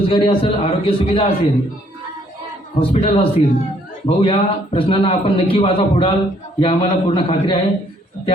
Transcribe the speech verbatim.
रोजगारी असेल, आरोग्य सुविधा असेल, हॉस्पिटल असतील, भाऊ या प्रश्नांना आपण नक्की वाचा फोडाल ही आम्हाला पूर्ण खात्री आहे.